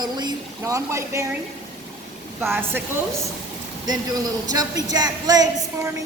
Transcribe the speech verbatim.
totally non-weight bearing bicycles. Then do a little jumpy jack legs for me.